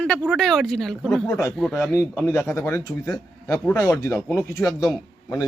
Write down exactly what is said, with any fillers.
এটা পুরোটাই অরিজিনাল, পুরো পুরোটাই পুরোটাই আপনি আপনি দেখাতে পারেন ছবিতে, হ্যাঁ পুরোটাই অরিজিনাল, কোনো কিছু একদম মানে